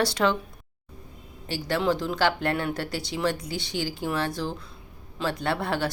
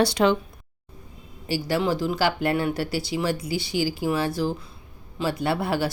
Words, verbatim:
ठाऊक एकदा मधून कापल्यानंतर त्याची मधली शीर किंवा जो मधला भाग